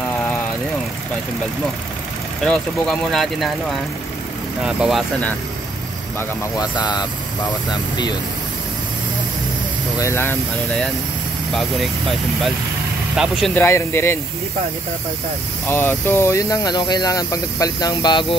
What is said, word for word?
uh, ano yung suspension valve mo. Pero subukan muna natin na ano ah, na bawasan ah, baka makuha sa bawas ng freon. So kailangan ano na yan, bago na expansion valve. Tapos yung dryer hindi rin. Hindi pa, hindi pa napalitan. Oh, so yun ang ano, kailangan pag nagpalit ng bago